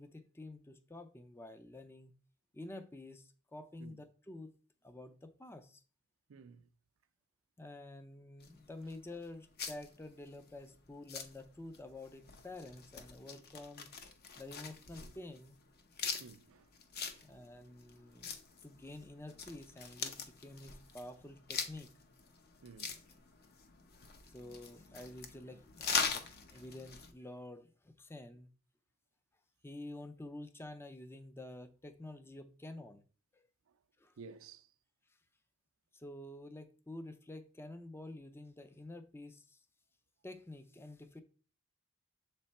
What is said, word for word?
with a team to stop him while learning inner peace, copying the truth about the past. Hmm. And the major character developed as Pooh learned the truth about its parents and overcome the emotional pain and to gain inner peace, and which became his powerful technique. So as usual, like villain Lord Sen, he want to rule China using the technology of cannon. Yes. So like who reflect cannonball using the inner peace technique and defeat